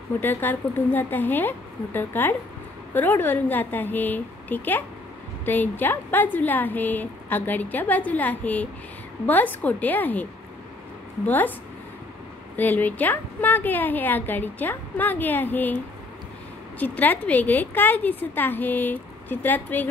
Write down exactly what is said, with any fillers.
Motor car कुठून जात आहे? मोटर कार रोडवरून जात आहे. ठीक आहे. ट्रेनच्या बाजूला आहे, आगगाडीच्या बाजूला आहे. बस कुठे आहे? बस रेल्वेच्या मागे आहे, आगगाडीच्या मागे आहे. चित्रात वेगळे काय दिसत आहे? चित्रात वेगळे